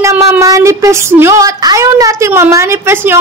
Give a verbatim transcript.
na mamanifest nyo at ayaw nating mamanifest nyo